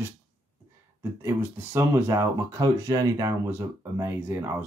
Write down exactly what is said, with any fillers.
just, it was, the sun was out. My coach journey down was amazing. I was